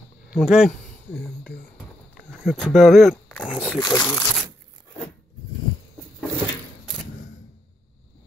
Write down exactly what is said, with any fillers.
Okay, and uh, that's about it. Let's see if I can